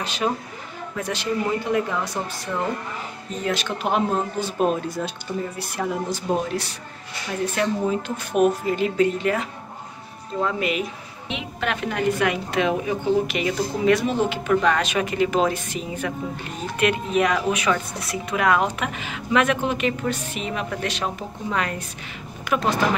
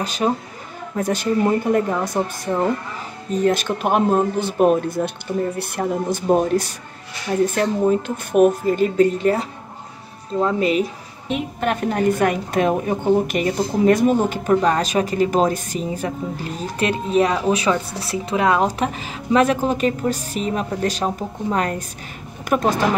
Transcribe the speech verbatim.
acho, mas achei muito legal essa opção. E acho que eu tô amando os bores, eu acho que eu tô meio viciada nos bores. Mas esse é muito fofo e ele brilha, eu amei. E pra finalizar então, eu coloquei, eu tô com o mesmo look por baixo, aquele body cinza com glitter e a, os shorts de cintura alta. Mas eu coloquei por cima pra deixar um pouco mais, proposta mais